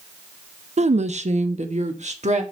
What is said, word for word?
I'm ashamed of your extravagant